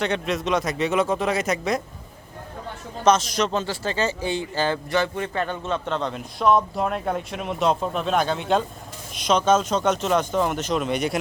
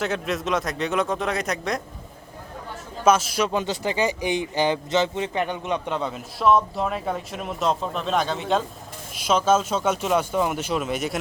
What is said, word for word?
টাকার ড্রেসগুলো থাকবে। এগুলো কত টাকায় থাকবে? পাঁচশো পঞ্চাশ টাকায় এই জয়পুরি প্যাডেলগুলো আপনারা পাবেন। সব ধরনের কালেকশনের মধ্যে অফার পাবেন। আগামীকাল সকাল সকাল চলে আসতে হবে আমাদের শোরুমে। যেখানে